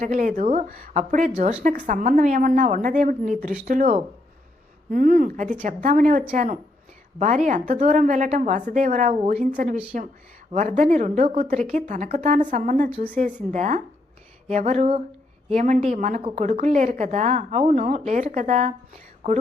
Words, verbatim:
తిరగలేదు. అప్పుడే జోష్నకు సంబంధం ఏమన్నా ఉన్నదేమిటి నీ దృష్టిలో? అది చెప్దామనే వచ్చాను. భార్య అంత దూరం వెళ్ళటం వాసుదేవరావు ఊహించని విషయం. వర్ధని రెండో కూతురికి తనకు తాను సంబంధం చూసేసిందా? ఎవరు? ఏమండి, మనకు కొడుకులు లేరు కదా? అవును, లేరు కదా.